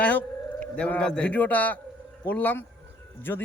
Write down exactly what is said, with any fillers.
যাই হোক ভিডিওটা করলাম, যদি